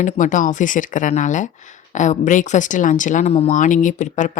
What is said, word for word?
எனக்கு மட்டும் ஆஃபீஸ் இருக்கிறனால பிரேக்ஃபாஸ்ட்டு லஞ்செல்லாம் நம்ம மார்னிங்கே ப்ரிப்பேர்